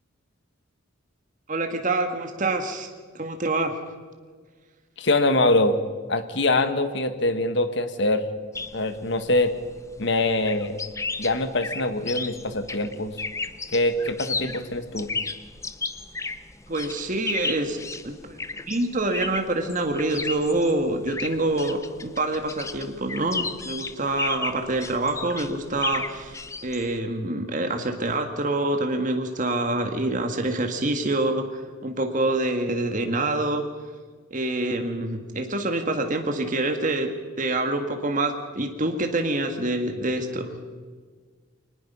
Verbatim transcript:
Hola, ¿qué tal? ¿Cómo estás? ¿Cómo te va? ¿Qué onda, Mauro? Aquí ando, fíjate, viendo qué hacer. A ver, no sé, me ya me parecen aburridos mis pasatiempos. ¿Qué, qué pasatiempos tienes tú? Pues sí, es, a mí todavía no me parecen aburridos. Yo, yo tengo un par de pasatiempos, ¿no? Me gusta, aparte del trabajo, me gusta eh, eh, hacer teatro, también me gusta ir a hacer ejercicio, un poco de, de- de nado. Eh, estos son mis pasatiempos. Si quieres, te, te hablo un poco más. ¿Y tú qué tenías de, de esto?